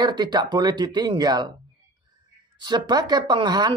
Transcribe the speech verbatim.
Tidak boleh ditinggal sebagai penghantar